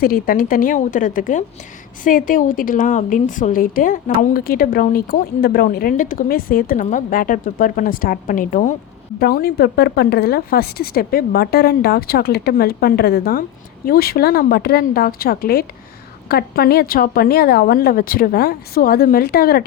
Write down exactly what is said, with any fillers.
சரி தனித்தனியாக ஊற்றுறதுக்கு சேர்த்தே ஊற்றிடலாம் அப்படின்னு சொல்லிவிட்டு நான் அவங்கக்கிட்ட ப்ரௌனிக்கும் இந்த ப்ரௌனி ரெண்டுத்துக்குமே சேர்த்து நம்ம பேட்டர் ப்ரிப்பேர் பண்ண ஸ்டார்ட் பண்ணிட்டோம். ப்ரௌனி ப்ரிப்பேர் பண்ணுறதுல ஃபஸ்ட்டு ஸ்டெப்பே பட்டர் அண்ட் டார்க் சாக்லேட்டை மெல்ட் பண்ணுறது தான். யூஸ்வலாக நான் butter and dark chocolate cut பண்ணி அதை சாப் பண்ணி அதை அவனில் வச்சுருவேன். ஸோ அது மெல்ட் ஆகிற